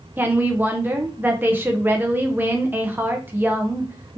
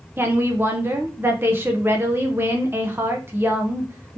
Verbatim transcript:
Can we wonder that they should readily win a heart young,